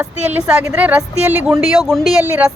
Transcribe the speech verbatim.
ರಸ್ತೆಯಲ್ಲಿ ಸಾಗಿದ್ರೆ ರಸ್ತೆಯಲ್ಲಿ ಗುಂಡಿಯೋ, ಗುಂಡಿಯಲ್ಲಿ ರಸ್ತೆ